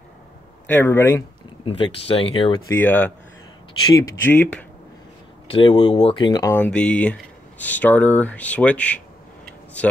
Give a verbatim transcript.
Hey everybody, Invictus Sang here with the uh, cheap Jeep. Today we're working on the starter switch.